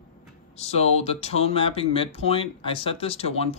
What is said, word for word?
So the tone mapping midpoint, I set this to one